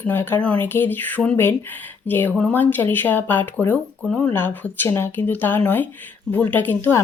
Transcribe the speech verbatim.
নয়, কারণ অনেকেই শুনবেন যে হনুমান চালিসা পাঠ করেও কোনো লাভ হচ্ছে না, কিন্তু তা নয়, ভুলটা কিন্তু